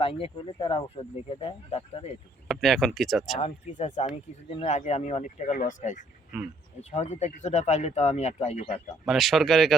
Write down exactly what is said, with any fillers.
বাইনে ফেলে তারা ওষুধ লিখে দেয় ডাক্তারে। এটুকু। আপনি এখন কি চাচ্ছেন? এখন কি চাচ্ছি, আমি কিছুদিন আগে আমি অনেক টাকা লস খাইছি, এই সহযোগিতা কিছুটা পাইলে তো আমি একটু আগে পারতাম। মানে সরকারের